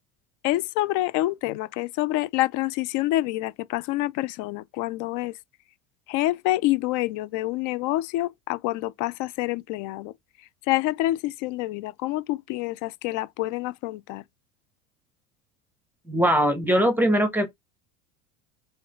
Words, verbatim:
Es sobre, es un tema que es sobre la transición de vida que pasa una persona cuando es jefe y dueño de un negocio a cuando pasa a ser empleado. O sea, esa transición de vida, ¿cómo tú piensas que la pueden afrontar? Wow, yo lo primero que